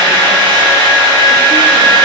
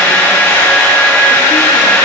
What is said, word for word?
(no speech)